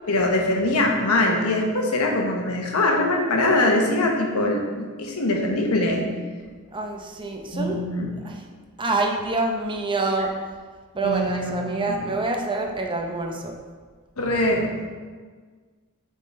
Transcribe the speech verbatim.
pero defendía mal. Y después era como que me dejaba re mal parada, decía tipo, es indefendible. Ay, sí, son... Ay, Dios mío. Pero bueno, eso, amiga, me voy a hacer el almuerzo. Re...